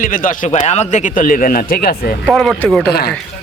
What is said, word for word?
নেবে দর্শক ভাই, আমাকে দেখি তো নেবে না, ঠিক আছে। পরবর্তী গরুটা